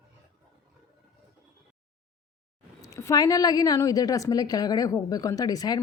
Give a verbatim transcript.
final ಆಗಿ ನಾನು ಇದೇ ಡ್ರೆಸ್ ಮೇಲೆ ಕೆಳಗಡೆ ಹೋಗಬೇಕು ಅಂತ ಡಿಸೈಡ್